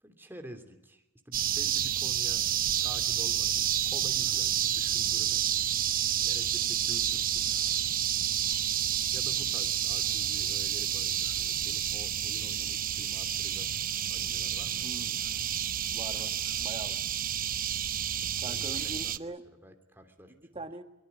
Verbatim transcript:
böyle çerezlik, işte belli bir konuya dahil olmasın, kolay izlensin, düşündürmesin, gerekirse güldürsün. Ya da bu tarz R P G öğeleri barındırsın. Benim o oyun oynama isteğimi arttıracak animeler var mı? Hmm. Var var, bayağı var. Kanka öncelikle bir tane